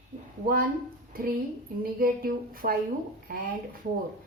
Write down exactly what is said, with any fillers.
one, three, negative five and four.